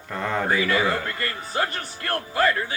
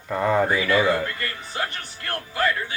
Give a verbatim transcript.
Ah, I didn't know that. Became such a skilled fighter that